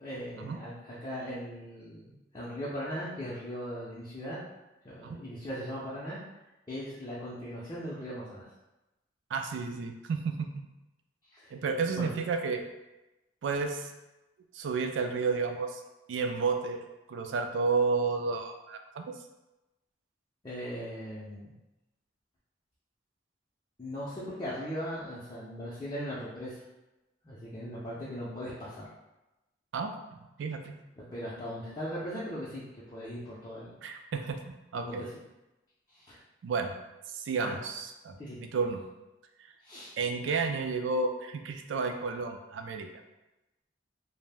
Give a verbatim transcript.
Eh, Ujú. ac acá en en Río Paraná, que es el río de mi ciudad, yo Ujú. y mi ciudad se llama Paraná, es la continuación del río Amazonas. Ah, sí, sí. Pero eso Bueno, significa que puedes subirte al río, digamos, y en bote cruzar todo el Amazonas. em, no sé por qué arriba, o sea, en Brasil hay una represa, así que hay una parte que no puedes pasar. Ah, fíjate. Pero hasta donde está la represa creo que sí, que puedes ir por todo el, el Ok. bote sí. Bueno, Bueno, sigamos. sí, sí. Mi turno. ¿En qué año llegó Cristóbal Colón a América?